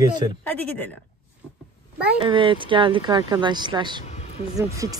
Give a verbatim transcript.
Geçelim. Hadi gidelim. Bye. Evet geldik arkadaşlar. Bizim fix